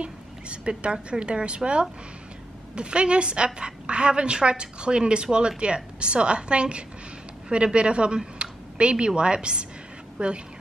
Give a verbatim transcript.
It's a bit darker there as well. The thing is, I've, I haven't tried to clean this wallet yet, so I think with a bit of um baby wipes will